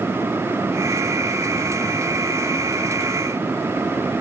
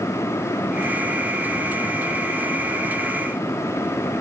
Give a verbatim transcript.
(no speech)